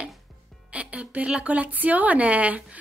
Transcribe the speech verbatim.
È, è per la colazione.